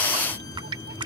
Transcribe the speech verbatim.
(no speech)